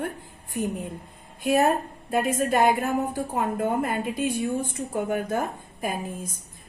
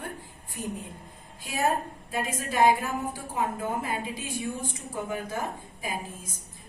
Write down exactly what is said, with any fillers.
female. Here that is a diagram of the condom and it is used to cover the penis.